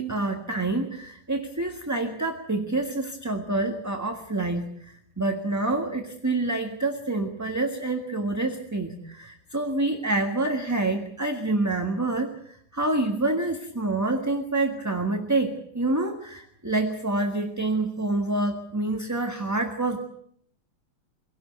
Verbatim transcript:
uh, time, it feels like the biggest struggle uh, of life. But now it feels like the simplest and purest phase. So we ever had. I remember how even a small thing felt dramatic, you know, like forgetting homework means your heart was